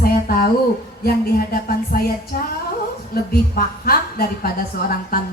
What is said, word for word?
Saya tahu yang di hadapan saya jauh lebih paham daripada seorang tan